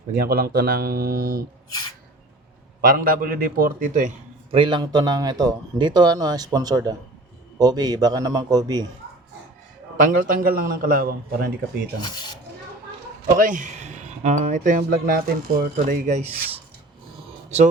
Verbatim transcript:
Lagyan ko lang to ng parang W D forty to eh. Free lang to ng ito. Dito ano ah, sponsored ah. Kobe, baka naman Kobe. Tanggal-tanggal lang ng kalawang para hindi kapitan. Okay. Uh, ito yung vlog natin for today guys.